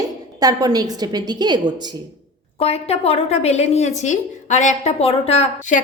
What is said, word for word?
তারপর নেক্সট স্টেপের দিকে এগোচ্ছি। কয়েকটা পরোটা বেলে নিয়েছি আর একটা পরোটা